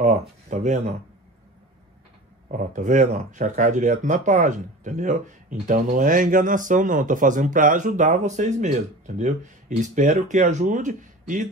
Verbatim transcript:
Ó, tá vendo? Ó, tá vendo? Já cai direto na página, entendeu? Então não é enganação não, tô fazendo para ajudar vocês mesmo, entendeu? E espero que ajude e